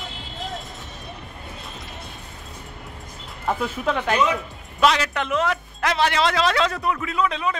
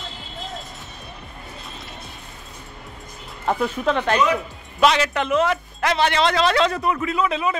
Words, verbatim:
আচ্ছা সুতাটা tight বাগেরটা load এই বাজে বাজে বাজে বাজে তোর গুড়ি লোড লোড